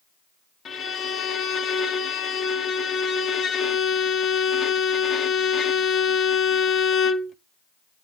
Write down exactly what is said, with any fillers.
(no speech)